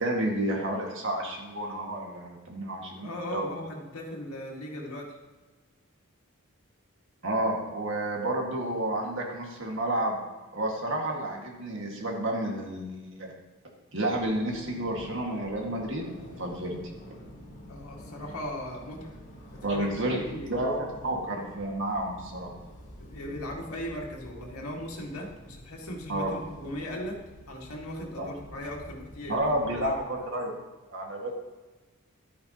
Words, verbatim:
جاب يجي حوالي تسعة وعشرين جون أهو ولا تمنية وعشرين. اه اه هو هداف الليجا دلوقتي. اه وبرضو عندك نص الملعب. هو الصراحة اللي عاجبني، سيبك بقى من اللاعب اللي نفسي يجي برشلونة من ريال مدريد، فالفيردي. اه الصراحة متعة. فالفيردي ده فوكر معاهم الصراحة. بيلعبوا في أي مركز والله، يعني هو الموسم ده بس تحس مساهماته اه الهجومية قلت علشان واخد أدوار دفاعية أكتر بكتير. اه بيلعبوا باك رايت على باك